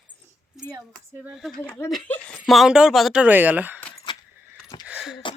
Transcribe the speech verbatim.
Mount আবুর পাথরটা রয়ে গেল।